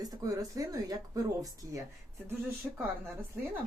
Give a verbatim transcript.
з такою рослиною, як пировськія. Це дуже шикарна рослина.